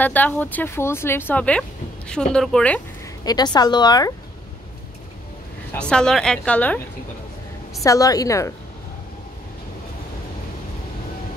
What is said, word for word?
এটা হচ্ছে ফুল স্লিভস হবে সুন্দর করে এটা সালোয়ার সালোয়ার এক কালার সালোয়ার ইনার